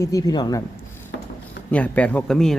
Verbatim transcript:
ที่พี่น้องนั่นเนี่ยแปดหกก็มี